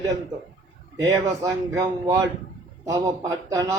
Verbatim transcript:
దేవ సంఘం వాళ్ళు తమ పట్టణ